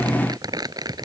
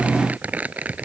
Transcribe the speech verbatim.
(no speech)